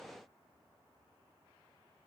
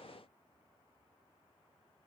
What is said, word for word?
(no speech)